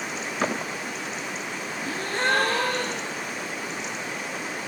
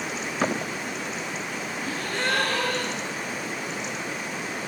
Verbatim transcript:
(no speech)